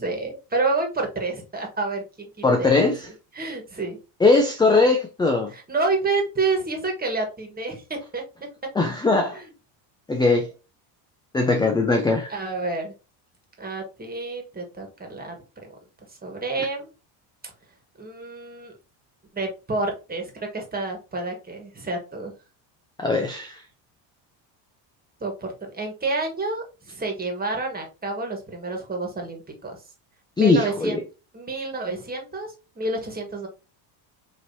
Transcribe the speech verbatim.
Sí, pero me voy por tres. A ver, ¿qué, qué ¿Por tres? Sí. ¡Es correcto! No inventes, y eso que le atiné. Ok, te toca, te toca. A ver, a ti te toca la pregunta sobre mmm, deportes. Creo que esta puede que sea tu, A ver. tu oportunidad. ¿En qué año se llevaron a cabo los primeros Juegos Olímpicos? mil novecientos, Híjole. mil novecientos, mil ochocientos